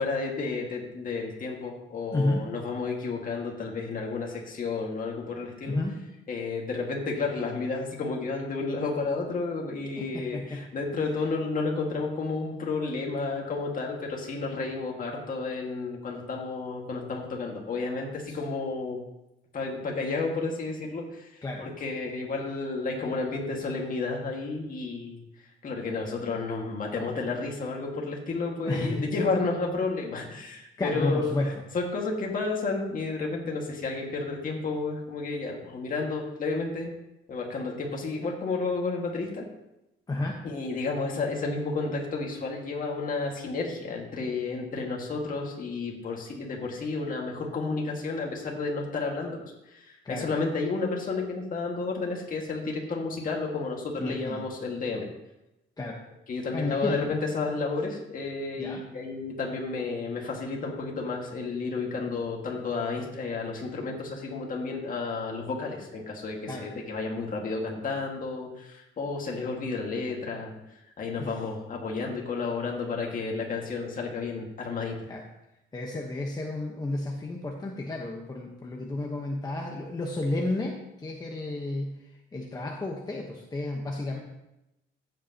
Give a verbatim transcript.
fuera de, de- de- del tiempo o Ujú, nos vamos equivocando tal vez en alguna sección o algo por el estilo, ujú. eh, de repente, claro, las miradas así como que van de un lado para otro y dentro de todo no, no lo encontramos como un problema como tal, pero sí nos reímos harto en, cuando estamos, cuando estamos tocando. Obviamente así como para callado, por así decirlo, Claro. porque igual hay como un ambiente de solemnidad ahí y claro que nosotros nos matemos de la risa o algo por el estilo puede lle- llevarnos a problemas, Claro, no, por pero supuesto. son cosas que pasan y de repente no sé si alguien pierde el tiempo, es como que ya vamos mirando levemente, marcando el tiempo así, igual como lo hago con el baterista. Ajá. Y digamos, esa, ese mismo contacto visual lleva a una sinergia entre, entre nosotros y por sí, de por sí una mejor comunicación a pesar de no estar hablándonos. Hay Claro. solamente hay una persona que nos está dando órdenes, que es el director musical o como nosotros le Ujú, llamamos el D M, claro. que yo Ah, también hago de entiendo. repente esas labores eh, y Ya. ahí también me, me facilita un poquito más el ir ubicando tanto a, inst- eh, a los instrumentos así como también a los vocales, en caso de que, se, Claro. de que vayan muy rápido cantando o se les olvide la letra. Ahí nos vamos apoyando y colaborando para que la canción salga bien armadita. Claro. Debe ser, debe ser un, un desafío importante, claro, por, por lo que tú me comentabas, lo, lo solemne que es el, el trabajo de ustedes, pues ustedes básicamente